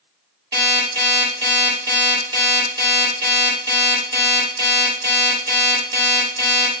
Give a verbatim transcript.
(no speech)